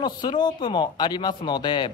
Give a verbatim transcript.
のスロープもありますので